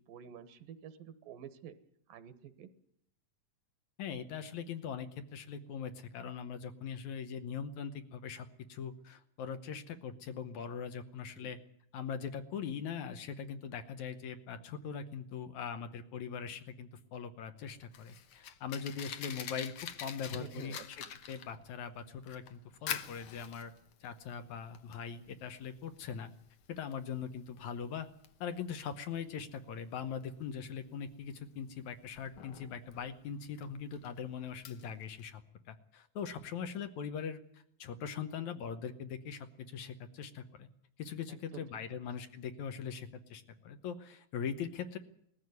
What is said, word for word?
পরিমাণ সেটা কি আসলে কমেছে আগে থেকে? হ্যাঁ, এটা আসলে কিন্তু অনেক ক্ষেত্রে আসলে কমেছে। কারণ আমরা যখনই আসলে এই যে নিয়মতান্ত্রিকভাবে সবকিছু করার চেষ্টা করছি এবং বড়রা যখন আসলে আমরা যেটা করি না, সেটা কিন্তু দেখা যায় যে আ ছোটরা কিন্তু আ আমাদের পরিবারের সেটা কিন্তু ফলো করার চেষ্টা করে। আমরা যদি আসলে মোবাইল খুব কম ব্যবহার করি, হ্যাঁ, সেক্ষেত্রে বাচ্চারা বা ছোটরা কিন্তু ফলো করে যে আমার চাচা বা ভাই এটা আসলে করছে না। সেটা আমার জন্য কিন্তু ভালো বা তারা কিন্তু সবসময়ই চেষ্টা করে বা আমরা দেখুন যে আসলে কোনো একটি কিছু কিনছি বা একটা শার্ট কিনছি বা একটা বাইক কিনছি তখন কিন্তু তাদের মনেও আসলে জাগে সেই স্বপ্নটা। তো সবসময় আসলে পরিবারের ছোট সন্তানরা বড়দেরকে দেখেই সবকিছু শেখার চেষ্টা করে। কিছু, কিছু ক্ষেত্রে একদম ঠিক বাইরের বলেছেন। মানুষকে দেখেও আসলে শেখার চেষ্টা করে। তো রীতির ক্ষেত্রে